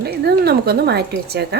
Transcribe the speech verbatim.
ഇതും നമുക്കൊന്ന് മാറ്റി വെച്ചേക്കാം.